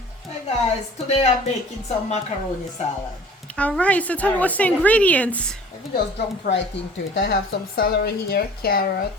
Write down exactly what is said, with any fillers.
Hey guys, today I'm making some macaroni salad. Alright, so tell All me right, what's so the ingredients? Let me just jump right into it. I have some celery here, carrot,